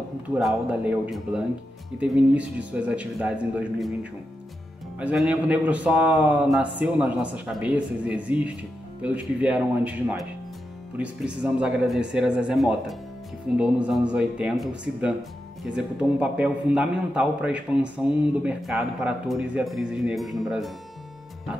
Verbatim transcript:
cultural da Lei Aldir Blanc e teve início de suas atividades em dois mil e vinte e um. Mas o elenco negro só nasceu nas nossas cabeças e existe pelos que vieram antes de nós. Por isso precisamos agradecer a Zezé Mota, que fundou nos anos oitenta o CIDAM, que executou um papel fundamental para a expansão do mercado para atores e atrizes negros no Brasil. Na